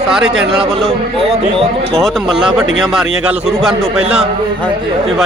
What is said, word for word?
ਸਾਰੇ ਚੈਨਲਾਂ ਵੱਲੋਂ ਬਹੁਤ ਬਹੁਤ ਮੱਲਾਂ ਵੱਡੀਆਂ ਮਾਰੀਆਂ ਗੱਲ ਸ਼ੁਰੂ ਕਰਨ ਤੋਂ ਪਹਿਲਾਂ। ਹਾਂਜੀ ਤੇ